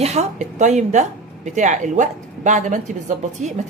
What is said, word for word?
التايم ده بتاع الوقت بعد ما انت بتظبطيه